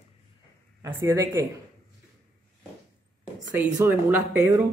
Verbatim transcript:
Así es de que se hizo de mulas Pedro.